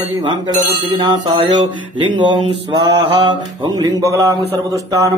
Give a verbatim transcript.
जीवांकल बुद्धि विनाशाय लिंग ओं स्वाहा ओं लिंग बगलांग सर्वदुष्टान